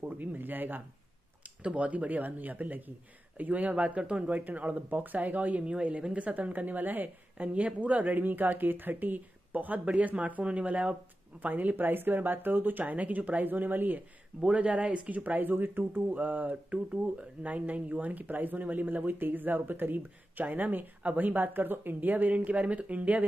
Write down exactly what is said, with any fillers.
Port भी मिल जाएगा। तो बहुत ही बढ़िया बात मुझे यहाँ पे लगी। यूं ही मैं बात करता हूँ Android ten out of the box आएगा और ये एम यू आई इलेवन के साथ रन करने वाला है। एंड ये है पूरा रेडमी का के थर्टी, बहुत बढ़िया स्मार्टफोन होने वाला है। और फाइनली प्राइस के बारे में बात करूँ तो चाइना की जो प्राइस होने वाली है, बोला जा रहा है इसकी जो प्राइस होगी to to to to nine nine yuan की प्राइस होने वाली, मतलब वही तेईस हजार रुपये करीब चाइना में। अब वहीं बात करता हूँ इंडिया वेरिएंट के बारे में, तो इंडिया